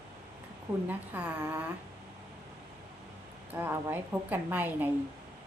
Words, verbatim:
ขอบคุณนะคะก็เอาไว้พบกันใหม่ใน